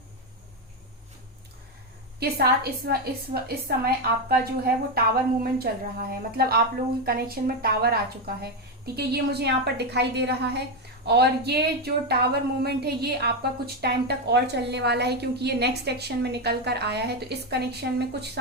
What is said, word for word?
के साथ इस इस इस समय आपका जो है वो टावर मूवमेंट चल रहा है, मतलब आप लोगों के कनेक्शन में टावर आ चुका है। ठीक है, ये मुझे यहाँ पर दिखाई दे रहा है और ये जो टावर मूवमेंट है ये आपका कुछ टाइम तक और चलने वाला है, क्योंकि ये नेक्स्ट एक्शन में निकल कर आया है। तो इस कनेक्शन में कुछ